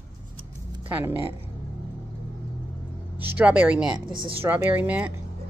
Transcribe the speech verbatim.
kind of mint. Strawberry mint. This is strawberry mint.